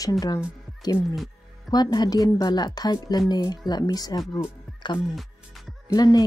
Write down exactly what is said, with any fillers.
chenrang kimmi puat hadin bala thaj lane la mis abru kamni lane